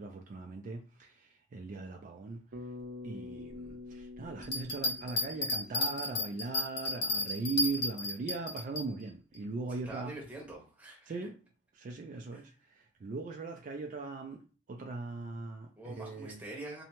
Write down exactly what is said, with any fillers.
Afortunadamente, el día del apagón. Y nada, la gente se echó a la, a la calle a cantar, a bailar, a reír. La mayoría pasaron muy bien. Y luego hay otra... divirtiendo. Sí, sí, sí, eso es. Luego es verdad que hay otra... otra... Oh, eh... más misteria.